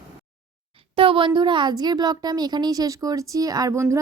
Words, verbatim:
তো বন্ধুরা আজকের ব্লগটা আমি এখানেই শেষ করছি। আর বন্ধুরা